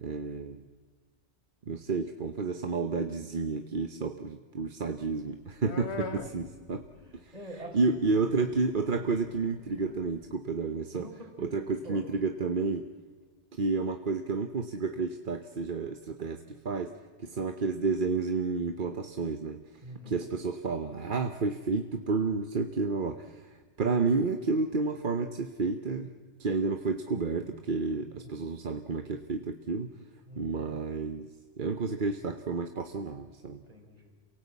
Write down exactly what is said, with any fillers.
É, não sei, tipo, vamos fazer essa maldadezinha aqui só por, por sadismo. Ah, Assim, sabe? é, E, acho e outra, que, outra coisa que me intriga também, desculpa, Eduardo, mas só não outra coisa que me fala. intriga também, que é uma coisa que eu não consigo acreditar que seja extraterrestre que faz, que são aqueles desenhos em plantações, né? Que as Uhum. pessoas falam, ah, foi feito por não sei o que, blá, blá. Pra mim, aquilo tem uma forma de ser feita que ainda não foi descoberta, porque as pessoas não sabem como é que é feito aquilo, Uhum. mas eu não consigo acreditar que foi uma espaçonave, sabe? Entendi.